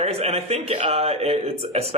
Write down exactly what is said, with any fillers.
And I think uh, it's especially